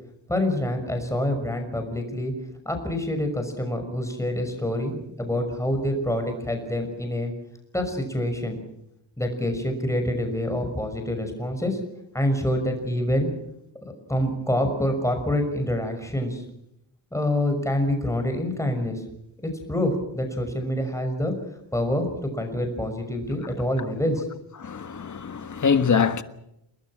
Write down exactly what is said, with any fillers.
For instance, I saw a brand publicly appreciate a customer who shared a story about how their product helped them in a tough situation. That gesture created a wave of positive responses and showed that even uh, com- corpor- corporate interactions uh, can be grounded in kindness. It's proof that social media has the power to cultivate positivity at all levels. Exactly.